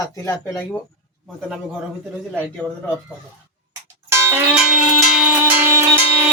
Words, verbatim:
ରାତିଲେ ଆପେ ଲାଗିବ। ବର୍ତ୍ତମାନ ଆମେ ଘର ଭିତରେ ରହିଛି, ଲାଇଟ୍ ବର୍ତ୍ତମାନ ଅଫ୍ କରିଦେବା।